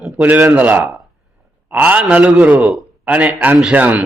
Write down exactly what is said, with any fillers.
పులివెందుల. ఆ నలుగురు అనే అంశం